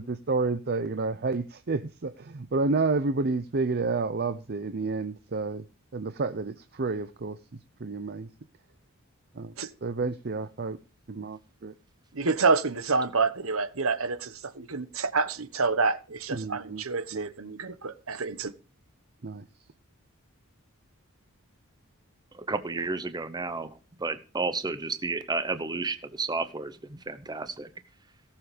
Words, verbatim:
historians are, you know, hate it. So, but I know everybody's figured it out, loves it in the end. So, and the fact that it's free, of course, is pretty amazing. Um, so eventually, I hope to master it. You can tell it's been designed by video, you know, editors and stuff. You can t absolutely tell that it's just mm-hmm. unintuitive, and you're going to put effort into. Nice. A couple of years ago now, but also just the uh, evolution of the software has been fantastic.